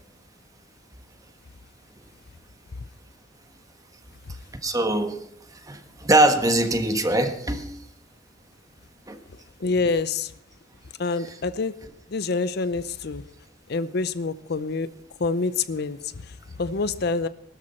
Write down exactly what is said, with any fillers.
So that's basically it, right? Yes, and I think this generation needs to embrace more commu- commitment, because most times